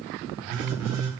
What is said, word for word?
(no speech)